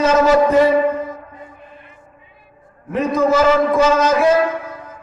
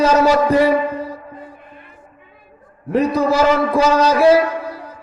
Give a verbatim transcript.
মধ্যে মৃত্যুবরণ করার আগে